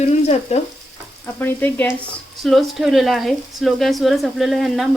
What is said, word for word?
फिरून जातं. आपण इथे गॅस स्लोच ठेवलेला आहे. स्लो गॅसवरच आपल्याला ह्यांना